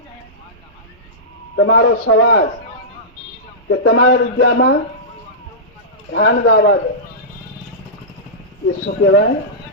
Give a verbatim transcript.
તમારો સવાલ કે તમારા વિદ્યામાં ધ્યાન ગાવા દે એ શું કહેવાય?